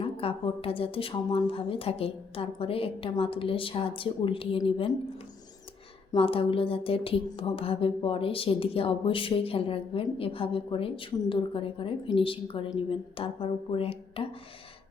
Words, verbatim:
কাপড়টা যাতে সমানভাবে থাকে। তারপরে একটা মাতুলের সাহায্যে উল্টিয়ে নেবেন, মাথাগুলো যাতে ঠিকভাবে পড়ে সেদিকে অবশ্যই খেয়াল রাখবেন। এভাবে করে সুন্দর করে করে ফিনিশিং করে নেবেন। তারপর উপরে একটা